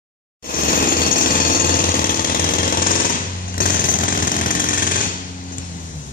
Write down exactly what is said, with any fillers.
(no speech)